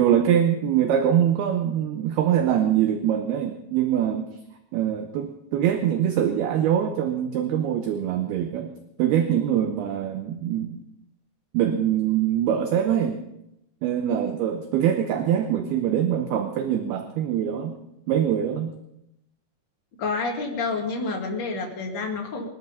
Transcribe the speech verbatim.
Dù là cái người ta cũng không có không có thể làm gì được mình ấy, nhưng mà uh, tôi tôi ghét những cái sự giả dối trong trong cái môi trường làm việc ấy. Tôi ghét những người mà định bợ sếp ấy, nên là tôi, tôi ghét cái cảm giác mà khi mà đến văn phòng phải nhìn mặt cái người đó, mấy người đó. Có ai thích đâu, nhưng mà vấn đề là thời gian nó không